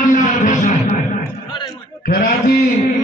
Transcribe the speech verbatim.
Karachi